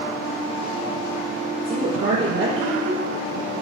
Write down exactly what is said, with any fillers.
See what Cardi Becky?